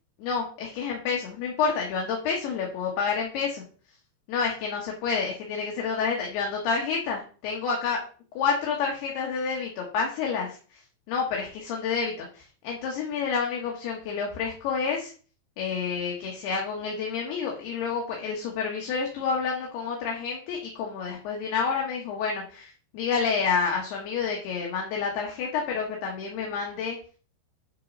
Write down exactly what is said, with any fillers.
No, es que es en pesos. No importa, yo ando pesos, le puedo pagar en pesos. No, es que no se puede, es que tiene que ser de tarjeta. Yo ando tarjeta. Tengo acá cuatro tarjetas de débito, páselas. No, pero es que son de débito. Entonces, mire, la única opción que le ofrezco es eh, que sea con el de mi amigo. Y luego, pues, el supervisor estuvo hablando con otra gente y como después de una hora me dijo, bueno, dígale a, a su amigo de que mande la tarjeta, pero que también me mande